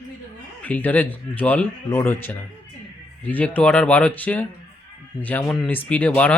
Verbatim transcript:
ফিল্টারে জল লোড হচ্ছে না, রিজেক্ট ওয়াটার বার হচ্ছে, যেমন স্পিডে বার হয়